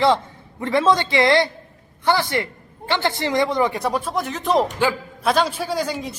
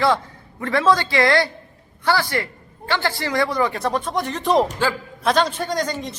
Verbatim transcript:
자, 우리 멤버들께 하나씩 깜짝 질문 해보도록 할게요. 자, 뭐 첫 번째 유토. 네. 가장 최근에 생긴